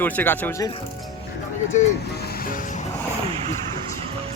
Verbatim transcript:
উঠছে গাছে উঠছে